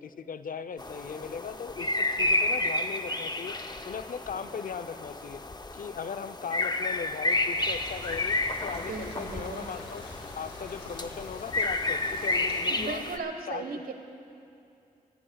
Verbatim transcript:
किसी कट जाएगा इतना ये मिलेगा। तो इस सब चीज़ों पे ना ध्यान नहीं रखना चाहिए, उन्हें अपने काम पे ध्यान रखना चाहिए कि अगर हम काम अपने निर्धारित चीज़ से अच्छा करेंगे तो आगे चलकर जो होगा आपको आपका जो प्रमोशन होगा फिर आपको अच्छी सैलरी मिलेगी। बिल्कुल आप सही कह